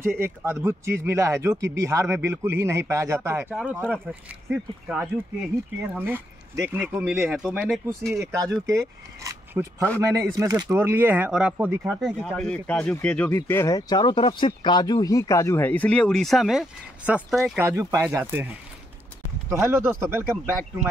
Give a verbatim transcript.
एक अद्भुत चीज मिला है जो कि बिहार में बिल्कुल ही नहीं पाया जाता है। चारों तरफ सिर्फ काजू के ही पेड़ हमें देखने को मिले हैं। तो मैंने कुछ काजू के कुछ फल मैंने इसमें से तोड़ लिए हैं और आपको दिखाते हैं कि काजू के, काजू के जो भी पेड़ है चारों तरफ सिर्फ काजू ही काजू है, इसलिए उड़ीसा में सस्ते काजू पाए जाते हैं। तो हेलो दोस्तों, वेलकम बैक टू माय